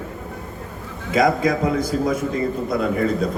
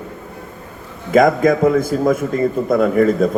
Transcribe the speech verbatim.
Gap ಗ್ಯಾಪಲ್ಲಿ cinema shooting ಇತ್ತು ಅಂತ ನಾನು ಹೇಳಿದ್ದೆ.